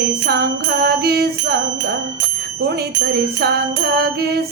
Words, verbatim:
सांगा गे सांगा, कोणीतरी सांगा गे